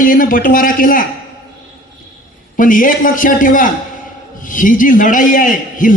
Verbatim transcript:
येणं बटवारा केला, पण एक लक्षात ठेवा, ही जी लढाई आहे ही